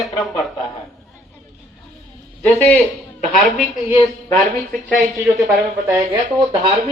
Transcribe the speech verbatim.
क्रम बढ़ता है। जैसे धार्मिक ये धार्मिक शिक्षा इन चीजों के बारे में बताया गया, तो वो धार्मिक